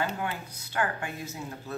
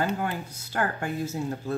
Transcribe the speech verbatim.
I'm going to start by using the blue